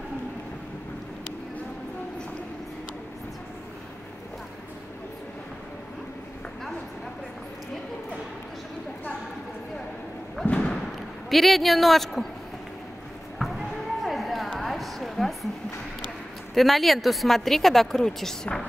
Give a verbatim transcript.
Переднюю ножку. Ты на ленту смотри, когда крутишься.